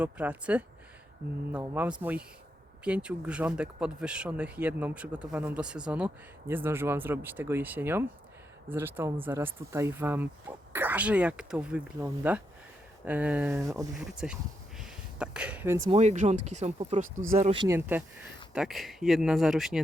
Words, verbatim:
pracy. No, mam z moich pięciu grządek podwyższonych jedną przygotowaną do sezonu. Nie zdążyłam zrobić tego jesienią. Zresztą zaraz tutaj Wam pokażę, jak to wygląda. Eee, odwrócę się. Tak, więc moje grządki są po prostu zarośnięte. Tak, jedna zarośnięta.